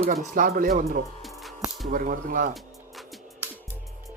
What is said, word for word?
அந்த ஸ்லாட் வழியாக வந்துடும். பாருங்க வருதுங்களா?